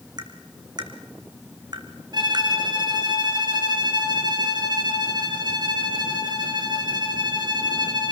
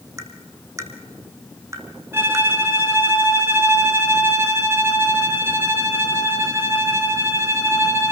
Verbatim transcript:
(no speech)